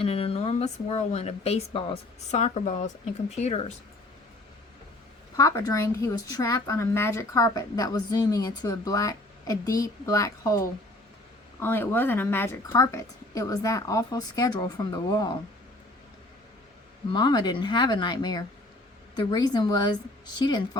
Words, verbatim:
in an enormous whirlwind of baseballs, soccer balls, and computers. Papa dreamed he was trapped on a magic carpet that was zooming into a black, a deep black hole. Only it wasn't a magic carpet. It was that awful schedule from the wall. Mama didn't have a nightmare. The reason was she didn't fall